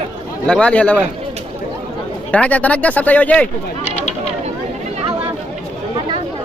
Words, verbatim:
लगवा लिया लगवा तनक जा तनक जा सब सही हो जाए।